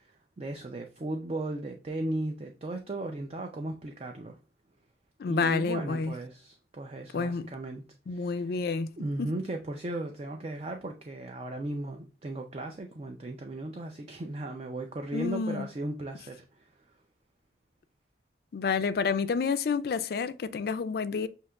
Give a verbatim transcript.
de eso, de fútbol, de tenis, de todo esto orientado a cómo explicarlo. Y Vale, bueno, pues, pues, pues eso pues básicamente. muy bien. Ujú, que por cierto, tengo que dejar porque ahora mismo tengo clase como en treinta minutos, así que nada, me voy corriendo, pero ha Mm, sido un placer. Vale, para mí también ha sido un placer. Que tengas un buen día.